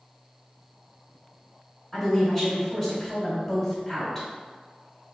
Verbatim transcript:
I believe I should be forced to cull them both out.